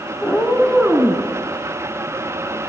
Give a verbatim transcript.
(no speech)